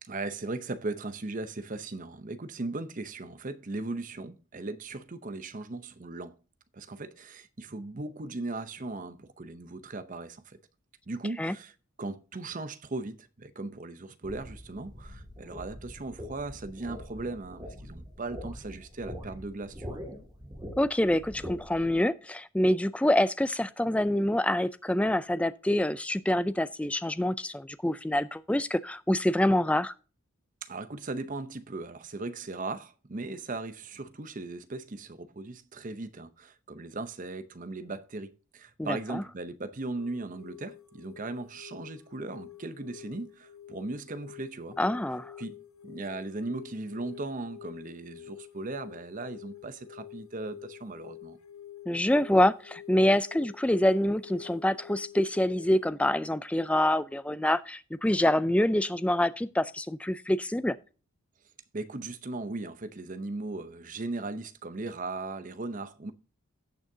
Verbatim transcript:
Ouais, c'est vrai que ça peut être un sujet assez fascinant. Mais écoute, c'est une bonne question. En fait, l'évolution, elle aide surtout quand les changements sont lents. Parce qu'en fait, il faut beaucoup de générations hein, pour que les nouveaux traits apparaissent en fait. Du coup, OK. quand tout change trop vite, ben, comme pour les ours polaires justement, ben, leur adaptation au froid, ça devient un problème, hein, parce qu'ils n'ont pas le temps de s'ajuster à la perte de glace, tu vois. OK, bah, écoute, je comprends mieux. Mais du coup, est-ce que certains animaux arrivent quand même à s'adapter, heu, super vite à ces changements qui sont, du coup, au final brusques ou c'est vraiment rare? Alors écoute, ça dépend un petit peu. Alors c'est vrai que c'est rare, mais ça arrive surtout chez les espèces qui se reproduisent très vite, hein, comme les insectes ou même les bactéries. Par exemple, D'accord. bah, les papillons de nuit en Angleterre, ils ont carrément changé de couleur en quelques décennies pour mieux se camoufler, tu vois. Ah! Puis il y a les animaux qui vivent longtemps, hein, comme les ours polaires, ben là, ils n'ont pas cette rapidité d'adaptation malheureusement. Je vois. Mais est-ce que, du coup, les animaux qui ne sont pas trop spécialisés, comme par exemple les rats ou les renards, du coup, ils gèrent mieux les changements rapides parce qu'ils sont plus flexibles? Bah écoute, justement, oui, en fait, les animaux euh, généralistes comme les rats, les renards